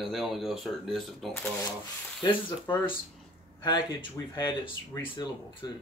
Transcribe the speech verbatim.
They only go a certain distance, don't fall off. This is the first package we've had that's resealable too.